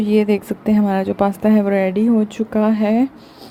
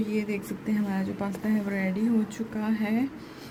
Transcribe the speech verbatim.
ये देख सकते हैं हमारा जो पास्ता है वो रेडी हो चुका है।